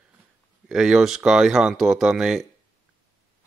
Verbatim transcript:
ei oiskaan ihan tuota niin